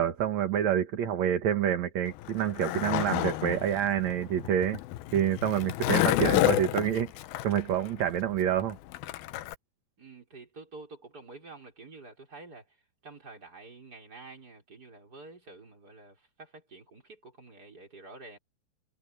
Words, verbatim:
Xong rồi bây giờ thì cứ đi học về thêm về mấy cái kỹ năng kiểu kỹ năng làm việc với a i này thì thế, thì xong rồi mình cứ thế phát triển thôi, thì tôi nghĩ công việc của ông cũng chả biến động gì đâu. Ừ, thì tôi tôi tôi cũng đồng ý với ông là kiểu như là tôi thấy là trong thời đại ngày nay nha, kiểu như là với sự mà gọi là phát phát triển khủng khiếp của công nghệ vậy thì rõ ràng